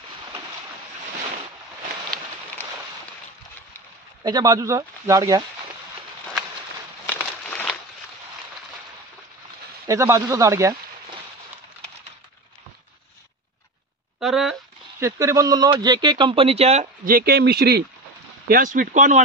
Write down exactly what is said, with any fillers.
त्याच्या बाजूचं झाड घ्या, त्याच्या बाजूचं झाड घ्या. तर शेतकरी बंधूंनो, जे के कंपनीच्या जे के मिश्री या स्वीटकॉर्न